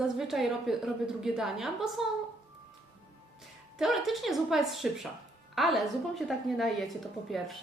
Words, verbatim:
Zazwyczaj robię, robię drugie dania, bo są... Teoretycznie zupa jest szybsza, ale zupą się tak nie najecie, to po pierwsze.